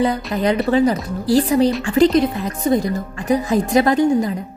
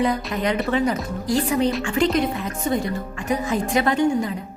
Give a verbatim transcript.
തയ്യാറെടുപ്പുകൾ നടത്തുന്നു. ഈ സമയം അവിടേക്ക് ഒരു ഫാക്സ് വരുന്നു. അത് ഹൈദരാബാദിൽ നിന്നാണ്.